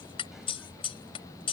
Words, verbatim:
(no speech)